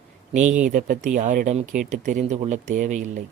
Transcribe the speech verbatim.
நீ இதை பற்றி யாரிடம் கேட்டு தெரிந்து கொள்ள தேவையில்லை.